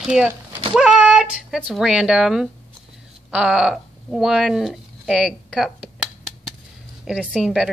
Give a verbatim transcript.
Kia. What? That's random. Uh, one egg cup. It has seen better